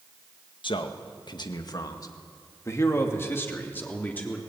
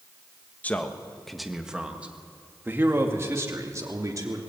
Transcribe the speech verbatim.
So, continued Franz, the hero of this history is only too